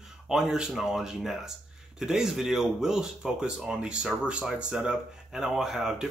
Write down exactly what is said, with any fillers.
on your Synology N A S. Today's video will focus on the server side setup, and I will have different